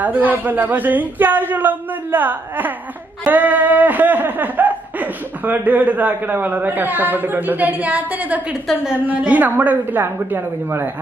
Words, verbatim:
അത് കുഴപ്പമില്ല. പക്ഷെ എനിക്ക് ആവശ്യമുള്ള ഒന്നുമില്ല. വടിയോട് ഇതാക്കണ വളരെ കഷ്ടപ്പെട്ട് കൊണ്ടുവന്നിട്ട് ഈ നമ്മുടെ വീട്ടിലെ ആൺകുട്ടിയാണ് കുഞ്ഞുമോളെ.